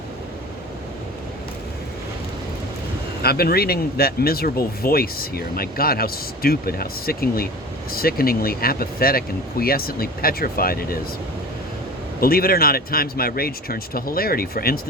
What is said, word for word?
I've been reading that miserable voice here. My God, how stupid, how sickeningly, sickeningly apathetic and quiescently petrified it is. Believe it or not, at times my rage turns to hilarity. For instance,